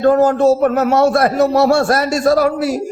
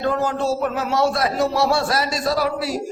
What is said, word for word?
don't want to open my mouth. I know Mama's hand is around me.